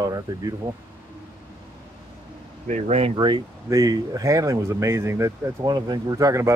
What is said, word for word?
Aren't they beautiful? They ran great. The handling was amazing. That, that's one of the things we were talking about.